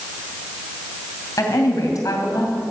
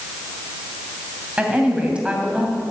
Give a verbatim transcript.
At any rate, I will not